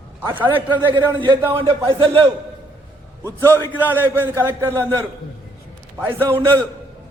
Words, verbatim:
ఆ కలెక్టర్ దగ్గర ఏమైనా చేద్దామంటే పైసలు లేవు. ఉత్సవ విగ్రహాలు అయిపోయింది కలెక్టర్లు అందరూ, పైసా ఉండదు.